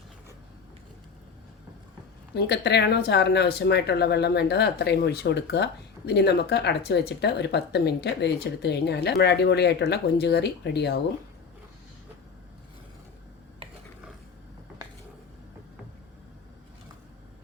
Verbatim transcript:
നിങ്ങൾക്ക് എത്രയാണോ ചാറിന് ആവശ്യമായിട്ടുള്ള വെള്ളം വേണ്ടത് അത്രയും ഒഴിച്ചു കൊടുക്കുക. ഇതിനി നമുക്ക് അടച്ചു വെച്ചിട്ട് ഒരു പത്ത് മിനിറ്റ് വേവിച്ചെടുത്ത് കഴിഞ്ഞാൽ നമ്മുടെ അടിപൊളിയായിട്ടുള്ള കൊഞ്ചുകറി റെഡിയാവും.